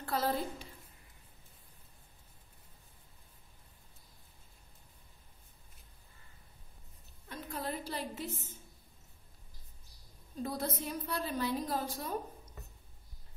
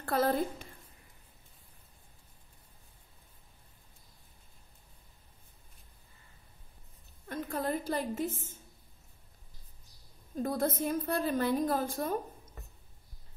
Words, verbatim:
color it. And color it like this. Do the same for remaining also.